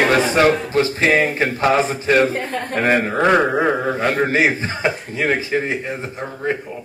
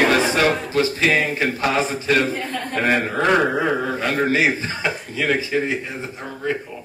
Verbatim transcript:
It was so was pink and positive, and then uh, uh, underneath, Unikitty had a real.